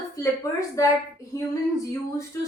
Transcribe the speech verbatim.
flippers that humans use to